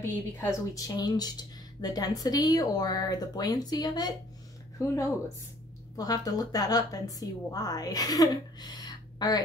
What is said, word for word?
be because we changed the density or the buoyancy of it. Who knows? We'll have to look that up and see why.